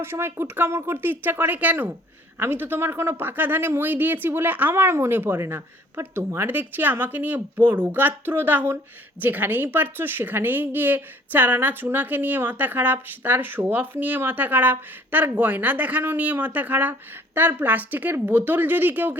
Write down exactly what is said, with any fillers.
সময় কুটকামড় করতে ইচ্ছা করে কেন? আমি তো তোমার কোনো পাকা ধানে মই দিয়েছি বলে আমার মনে পড়ে না, বাট তোমার দেখছি আমাকে নিয়ে বড় গাত্র দাহন। যেখানেই পারছো সেখানেই গিয়ে চারানা চুনাকে নিয়ে মাথা খারাপ, তার শো অফ নিয়ে মাথা খারাপ, তার গয়না দেখানো নিয়ে মাথা খারাপ, তার প্লাস্টিকের বোতল যদি কেউ